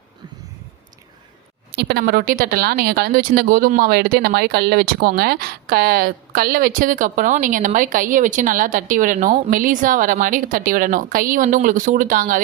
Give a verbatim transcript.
இப்போ நம்ம ரொட்டி தட்டலாம். நீங்கள் கலந்து வச்சுருந்த கோதுமை மாவை எடுத்து இந்த மாதிரி கல்லில் வச்சுக்கோங்க. க கல்லில் வச்சதுக்கப்புறம் நீங்கள் இந்த மாதிரி கையை வச்சு நல்லா தட்டி விடணும். மெலிசாக வர மாதிரி தட்டி விடணும். கை வந்து உங்களுக்கு சூடு தாங்காது.